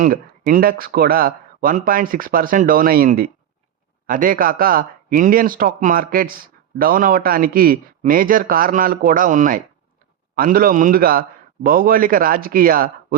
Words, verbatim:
Index కూడా one point six percent down అయ్యింది. అదే కాక ఇండియన్ స్టాక్ మార్కెట్స్ డౌన్ అవ్వటానికి మేజర్ కారణాలు కూడా ఉన్నాయి. అందులో ముందుగా భౌగోళిక రాజకీయ